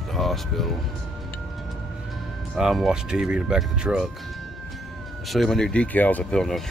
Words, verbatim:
the hospital. I'm watching T V in the back of the truck. See my new decals I put on those